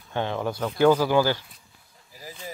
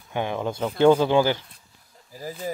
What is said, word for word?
হ্যাঁ, ওয়ালাইকুম আসসালাম। কি অবস্থা তোমাদের?